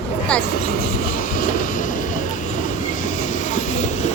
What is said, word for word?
Taş.